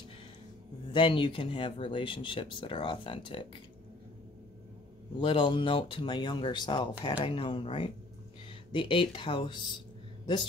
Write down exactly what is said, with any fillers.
then you can have relationships that are authentic. Little note to my younger self, had I known, right? The eighth house. This